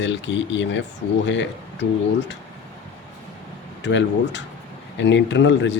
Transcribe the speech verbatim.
cell की EMF वो है two volt twelve volt and internal